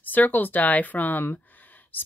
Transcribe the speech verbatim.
circles die from